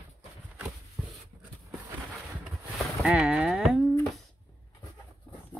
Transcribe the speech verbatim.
And